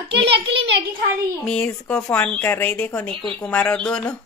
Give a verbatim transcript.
अकेली अकेली मैगी खा रही है। मैं इसको फोन कर रही, देखो निकुल कुमार और दोनों